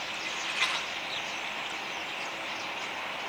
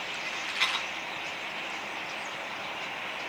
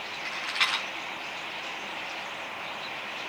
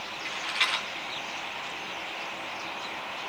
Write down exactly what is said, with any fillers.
(no speech)